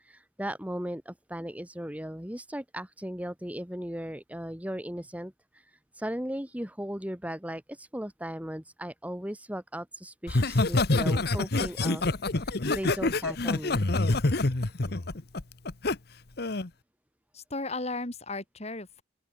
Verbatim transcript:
That moment of panic is real. You start acting guilty even you're uh, you're innocent. Suddenly, you hold your bag like it's full of diamonds. I always walk out suspiciously though, hoping uh, they don't tank on me. Store alarms are terrifying.